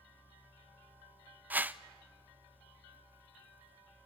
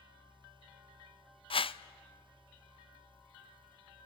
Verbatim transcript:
(no speech)